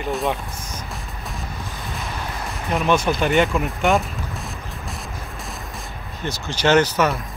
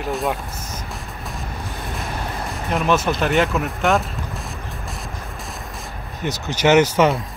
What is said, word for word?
y los bajo. Ya nomás faltaría conectar y escuchar esta